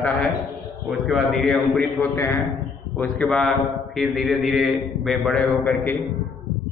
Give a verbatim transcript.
है, उसके बाद धीरे अंकुरित होते हैं, उसके बाद फिर धीरे धीरे वे बड़े होकर के